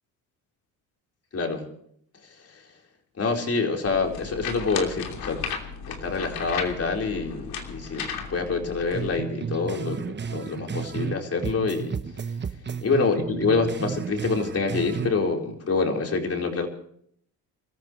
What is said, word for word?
Claro. No, sí, o sea, eso, eso te puedo decir, claro. Está relajado y tal, y, y si puedes aprovechar de verla y, y todo lo, lo- lo más posible hacerlo. Y, y bueno, igual va va a ser triste cuando se tenga que ir, pero, pero bueno, eso hay que tenerlo claro.